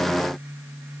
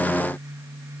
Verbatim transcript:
(no speech)